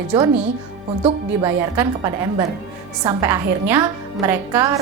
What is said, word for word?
Johnny untuk dibayarkan kepada Amber. Sampai akhirnya mereka